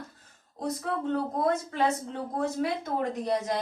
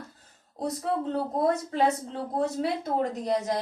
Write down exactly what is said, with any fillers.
उसको glucose plus glucose में तोड़ दिया जाए।